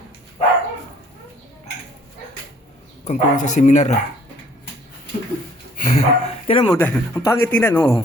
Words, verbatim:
Kung kuha sa seminar ah. Tingnan mo, ang pangit tingnan, oo.